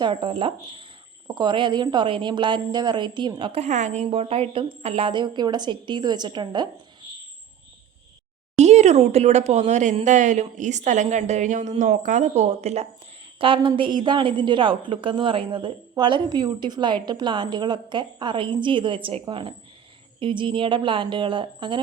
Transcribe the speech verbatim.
ഇഷ്ടമായിട്ടല്ല. അപ്പോൾ കുറേ അധികം ടൊറേനിയം പ്ലാന്റിൻ്റെ വെറൈറ്റിയും ഒക്കെ ഹാങ്ങിങ് ബോട്ടായിട്ടും അല്ലാതെയൊക്കെ ഇവിടെ സെറ്റ് ചെയ്ത് വെച്ചിട്ടുണ്ട്. ഈ ഒരു റൂട്ടിലൂടെ പോകുന്നവരെന്തായാലും ഈ സ്ഥലം കണ്ടു കഴിഞ്ഞാൽ ഒന്നും നോക്കാതെ പോകത്തില്ല. കാരണം എന്താ, ഇതാണ് ഇതിൻ്റെ ഒരു ഔട്ട്ലുക്ക് എന്ന് പറയുന്നത്. വളരെ ബ്യൂട്ടിഫുള്ളായിട്ട് പ്ലാന്റുകളൊക്കെ അറേഞ്ച് ചെയ്ത് വെച്ചേക്കുവാണ്. യുജീനിയയുടെ പ്ലാന്റുകൾ, അങ്ങനെ